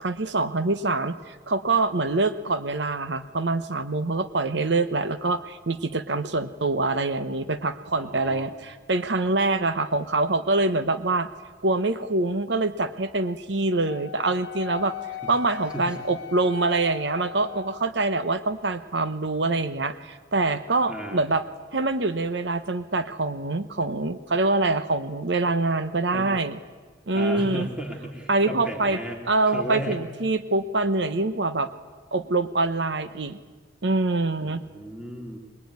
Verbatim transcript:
ครั้งที่สองครั้งที่สามเขาก็เหมือนเลิกก่อนเวลาค่ะประมาณสามโมงเขาก็ปล่อยให้เลิกแล้วแล้วก็มีกิจกรรมส่วนตัวอะไรอย่างนี้ไปพักผ่อนไปอะไรเป็นครั้งแรกอะค่ะของเขาเขาก็เลยเหมือนแบบว่ากลัวไม่คุ้มก็เลยจัดให้เต็มที่เลยแต่เอาจริงๆแล้วแบบเป้าหมายของการอบรมอะไรอย่างเงี้ยมันก็มันก็เข้าใจแหละว่าต้องการความรู้อะไรอย่างเงี้ยแต่ก็เหมือนแบบให้มันอยู่ในเวลาจำกัดของของเขาเรียกว่าอะไรอะของเวลางานก็ได้อืมอันนี้พอไปเออไปถึงที่ปุ๊บปะเหนื่อยยิ่งกว่าแบบอบรมออนไลน์อีกอืม